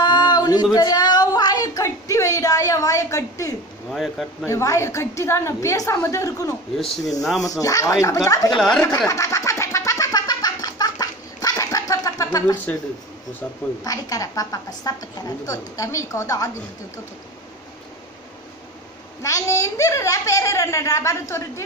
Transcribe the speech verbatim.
வாயை கட்டி வைடா, என் வாயை கட்டு. வாயை கட்டினா வாயை கட்டி தான் நான் பேசாம தான் இருக்கணும். இயேசுவின் நாமத்துல வாயின் கட்டுகளை அறுக்கிறேன். வீட் சைடு ஒரு சர்ப்பம் பரிக்கற பாப்பா பஸ்தப்பத்தற தோத்து கமி கோத ஆதி தோத்து நான் இந்திர பேரே ரெண்டடா பாரு தொரு